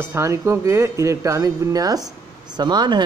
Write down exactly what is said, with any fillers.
स्थानिकों के इलेक्ट्रॉनिक विन्यास समान है।